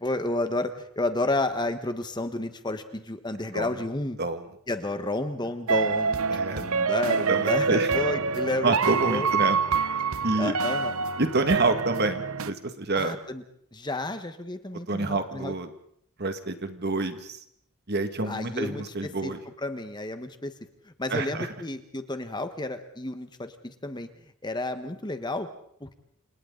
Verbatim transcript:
Pô, eu adoro eu adoro a a introdução do Need for Speed Underground Dom, um, dom. que é dorom dom dom. É, Pô, que lembra marcou muito, né. Aham. E e Tony Hawk também, não sei se você Ah, já Tony já, já joguei o também Tony Tony Hawk, Hawk Tony Hawk do Pro Skater dois, e aí tinham Aí é muitas muito músicas boas. específico pra mim, aí é muito específico. Mas eu lembro que que o Tony Hawk era e o Need for Speed também, era muito legal, porque